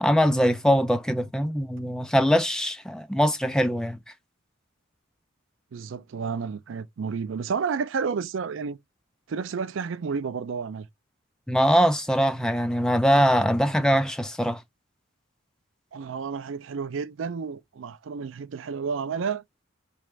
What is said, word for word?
عمل زي فوضى كده، فاهم؟ ما خلاش مصر حلوة يعني. بالظبط، هو عمل حاجات مريبه، بس هو عمل حاجات حلوه، بس يعني في نفس الوقت في حاجات مريبه برضه هو عملها. ما اه الصراحة يعني، ما ده ده حاجة وحشة الصراحة. هو عمل حاجات حلوه جدا، ومع احترامي للحاجات الحلوه اللي هو عملها،